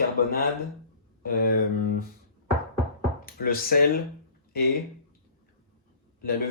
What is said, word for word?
carbonade, euh, le sel et la levure.